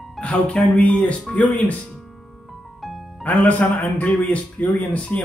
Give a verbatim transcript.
how can we experience Him? Unless and until we experience Him,